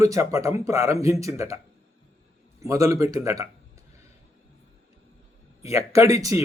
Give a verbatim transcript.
చెప్పటం ప్రారంభించిందట, మొదలుపెట్టిందట. ఎక్కడి